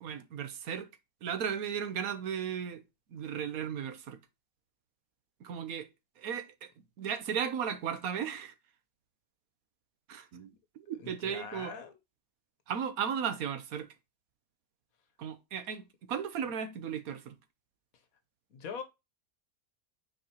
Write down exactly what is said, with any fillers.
Bueno, Berserk. La otra vez me dieron ganas de, de releerme Berserk. Como que. Eh, eh, ya, sería como la cuarta vez. ¿Cachai? Como, amo, amo demasiado Berserk. Como, eh, eh, ¿cuándo fue la primera vez que tú leíste Berserk? Yo